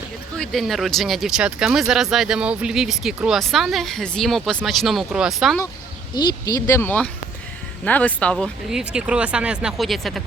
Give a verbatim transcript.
Святкують день народження, дівчатка. Ми зараз зайдемо в львівські круасани, з'їмо по смачному круасану і підемо на виставу. Львівські круасани знаходяться